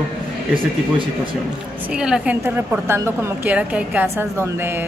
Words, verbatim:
este tipo de situaciones. Sigue la gente reportando como quiera que hay casas donde